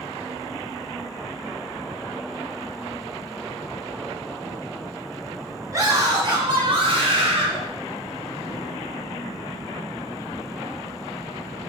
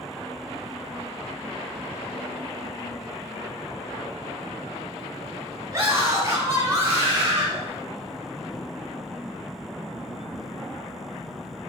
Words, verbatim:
(no speech)